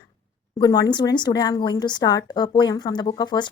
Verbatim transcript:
Good morning students. Today I am going to start a poem from the book of First